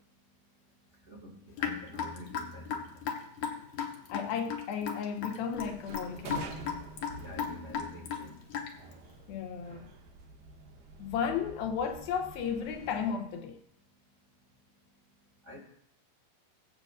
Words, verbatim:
I, I, I, I become like a volcano. Yeah, I think that is the same. Yeah. One, uh, what's your favorite time of the day? I